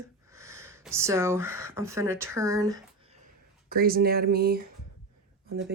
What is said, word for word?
So I'm finna turn Grey's Anatomy on the